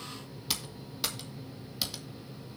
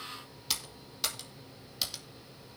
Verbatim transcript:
(no speech)